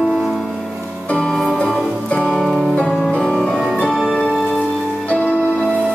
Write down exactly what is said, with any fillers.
(no speech)